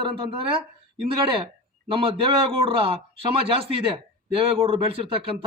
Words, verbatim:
ಅಂತಂದ್ರೆ ಹಿಂದ್ಗಡೆ ನಮ್ಮ ದೇವೇಗೌಡರ ಶ್ರಮ ಜಾಸ್ತಿ ಇದೆ. ದೇವೇಗೌಡರು ಬೆಳೆಸಿರ್ತಕ್ಕಂಥ